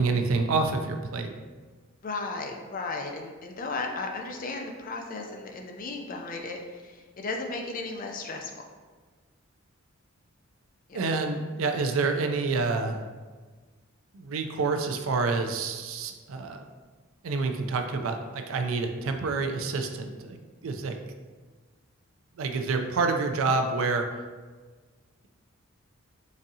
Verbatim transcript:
anything off of your plate. Right, right, and and though I I understand the process and the and the meaning behind it, it doesn't make it any less stressful. Yep. And yeah, is there any uh, recourse as far as uh, anyone can talk to you about, like, I need a temporary assistant? Like, is that like is there part of your job where